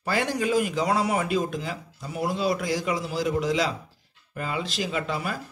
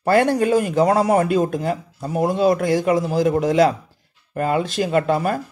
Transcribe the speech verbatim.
பயணங்களில் கொஞ்சம் கவனமாக வண்டி ஓட்டுங்க. நம்ம ஒழுங்காக ஓட்டுறோம், எதுக்கால வந்து மோதிரக்கூடாதுல, அலட்சியம் காட்டாமல்